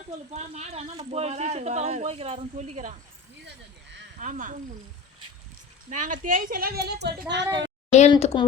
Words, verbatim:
சொல்லுப்பா மாடு அண்ணா போய் சித்தப்பாவும் போய்க்கிறாருன்னு சொல்லிக்கிறான். ஆமா நாங்க தேய்ச்செல்லாம் வெளியே போயிட்டு